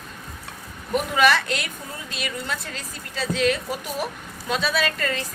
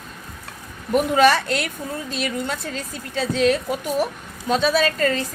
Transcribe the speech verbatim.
বন্ধুরা এই ফুলুরি দিয়ে রুই মাছের রেসিপিটা যে কত মজাদার একটা রেসিপি